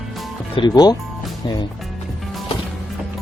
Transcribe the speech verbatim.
그리고 예,